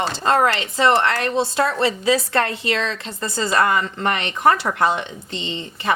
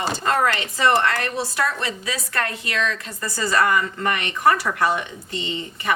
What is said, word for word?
All right, so I will start with this guy here because this is um, my contour palette, the Kat